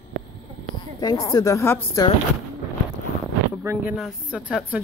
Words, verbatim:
Thanks to the Hubster for bringing us such a